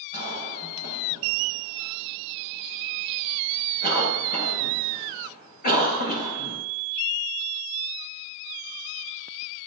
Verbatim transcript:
(no speech)